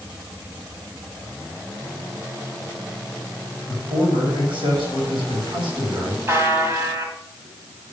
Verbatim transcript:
The former accepts what has been customary